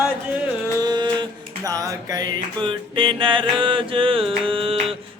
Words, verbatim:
నాకై పుట్టిన రోజు